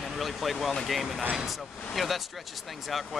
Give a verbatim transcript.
and really played well in the game tonight. And so, you know, that stretches things out quite